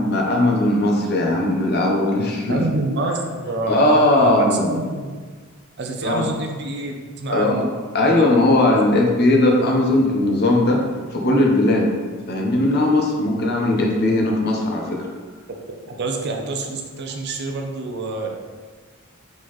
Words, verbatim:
ما امازون مصر يا عم الاول. اه اسف في امازون اف بي اي بتسمع عنه؟ اه ايوه، ما هو الاف بي اي ده في امازون النظام ده في كل البلاد، فاهمني؟ منها مصر. ممكن اعمل اف بي اي هنا في مصر على فكره. هتعوز كده هتعوز فلوس كتير عشان تشتري برضه